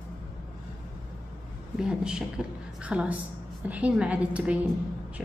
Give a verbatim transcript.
بهذا الشكل. خلاص الحين ما عادت تبين.